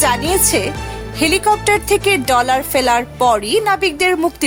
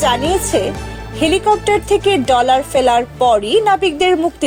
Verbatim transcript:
জানিয়েছে হেলিকপ্টার থেকে ডলার ফেলার পরই নাবিকদের মুক্তি